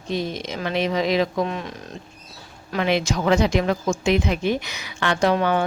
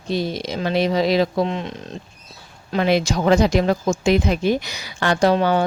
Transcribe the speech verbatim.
কি মানে এরকম মানে ঝগড়াঝাটি আমরা করতেই থাকি। আর তো মামা